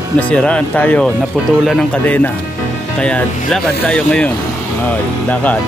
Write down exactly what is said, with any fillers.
nasiraan tayo, naputulan ng kadena. Kaya lakad tayo ngayon. Oh, lakad.